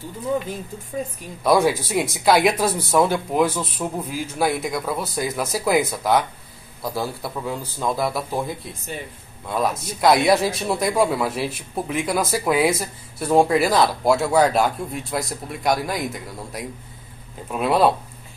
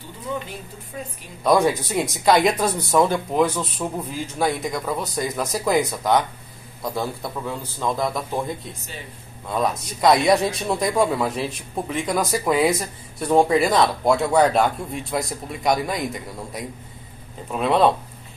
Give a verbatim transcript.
Tudo novinho, tudo fresquinho. Então, gente, é o seguinte, se cair a transmissão, depois eu subo o vídeo na íntegra pra vocês, na sequência, tá? Tá dando que tá problema no sinal da, da torre aqui. Sério. Mas olha lá, se cair a gente não tem problema, a gente publica na sequência, vocês não vão perder nada. Pode aguardar que o vídeo vai ser publicado aí na íntegra, não tem, tem problema não.